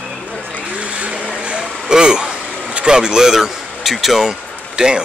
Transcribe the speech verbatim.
Ooh, it's probably leather, two-tone. Damn.